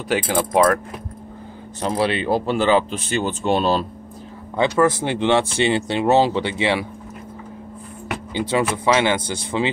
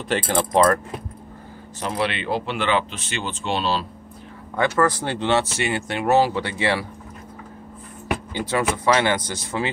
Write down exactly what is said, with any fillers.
taken apart. Somebody opened it up to see what's going on. I personally do not see anything wrong, but again, in terms of finances, for me